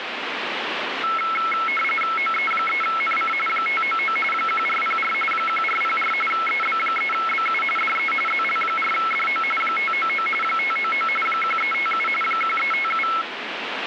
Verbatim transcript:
(no speech)